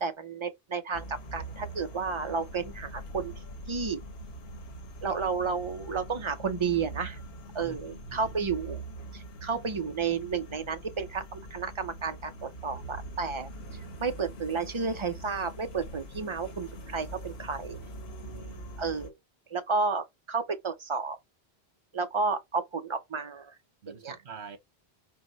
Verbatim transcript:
แต่มันในในทางกลับกันถ้าเกิดว่าเราเฟ้นหาคนที่เราเราเราเราต้องหาคนดีอะนะเออเข้าไปอยู่เข้าไปอยู่ในหนึ่งในนั้นที่เป็นคณะกรรมการการตรวจสอบอะแต่ไม่เปิดเผยรายชื่อให้ใครทราบไม่เปิดเผยที่มาว่าคุณเป็นใครเขาเป็นใครเออแล้วก็เข้าไปตรวจสอบแล้วก็เอาผลออกมาอย่างเงี้ย